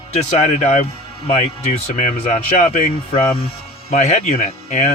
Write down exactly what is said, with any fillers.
decided I might do some Amazon shopping from my head unit, and